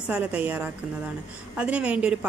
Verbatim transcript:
മസാല തയ്യാറാക്കുന്നതാണ്. അതിനു വേണ്ടി ഒരു